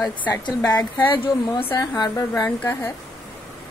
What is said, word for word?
एक satchel bag है जो मर्स एंड हार्बर ब्रांड का है।